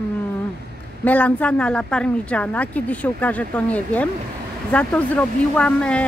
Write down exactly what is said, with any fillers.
melanzana alla parmigiana. Kiedy się ukaże, to nie wiem. Za to zrobiłam